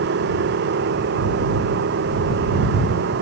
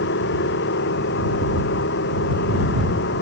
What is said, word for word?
(no speech)